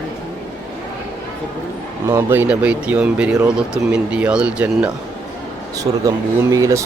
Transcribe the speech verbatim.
മാ ബൈന ബൈതി വംബരി റൗദത്തും മിൻ ദിയാദിൽ ജന്ന. സ്വർഗം ഭൂമിയിലെ